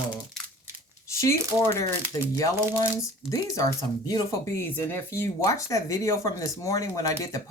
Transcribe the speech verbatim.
She ordered the yellow ones. These are some beautiful beads. And if you watch that video from this morning when I did the